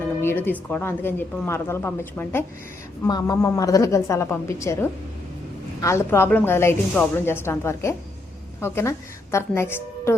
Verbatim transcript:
Video తీసుకోవడం. అందుకని చెప్పి మరదలు పంపించమంటే మా అమ్మమ్మ మరదలు కలిసి అలా పంపించారు. వాళ్ళ ప్రాబ్లం కదా, లైటింగ్ ప్రాబ్లం జస్ట్ అంతవరకే. ఓకేనా. తర్వాత నెక్స్ట్